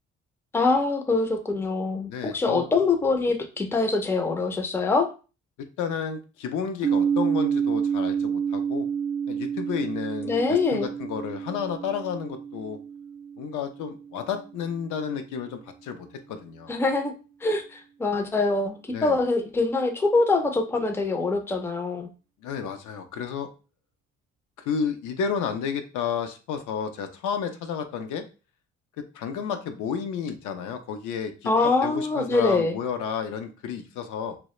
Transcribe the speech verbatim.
아 그러셨군요. 네. 혹시 저 어떤 부분이 또 기타에서 제일 어려우셨어요? 일단은 기본기가 어떤 건지도 잘 알지 못하고 그냥 유튜브에 있는 레슨 네. 같은 거를 하나하나 따라가는 것도 뭔가 좀 와닿는다는 느낌을 좀 받지를 못했거든요. 맞아요. 네. 기타가 그 굉장히 초보자가 접하면 되게 어렵잖아요. 네 맞아요. 그래서 그 '이대로는 안 되겠다.' 싶어서 제가 처음에 찾아갔던 게 그 당근마켓 모임이 있잖아요. 거기에 "기타 배우고 아 싶은 사람 네네. 모여라." 이런 글이 있어서